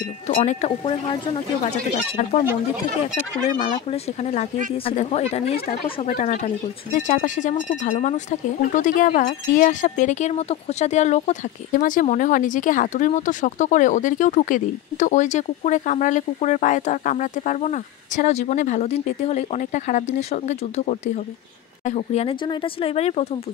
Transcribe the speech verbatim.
তো অনেকটা উপরে হওয়ার জন্য কেউ বাজাতে পারছে। তারপর মন্দির থেকে একটা ফুলের মালা খুলে সেখানে লাগিয়ে দিয়েছে। দেখো এটা নিয়ে তারপর সবাই টানাটানি করছে। চারপাশে যেমন খুব ভালো মানুষ থাকে, উল্টো দিকে আবার দিয়ে আসা পেরেকের মতো খোঁচা দেওয়ার লোকও থাকে। মাঝে মনে হয় নিজেকে হাতুড়ির মতো শক্ত করে ওদেরকেও ঠুকে দিই, কিন্তু ওই যে কুকুরে কামড়ালে কুকুরের পায়ে তো আর কামড়াতে পারবো না। এছাড়াও জীবনে ভালো দিন পেতে হলে অনেকটা খারাপ দিনের সঙ্গে যুদ্ধ করতেই হবে। যাই হোক, রিয়ানের জন্য এটা ছিল এবারই প্রথম পুজো।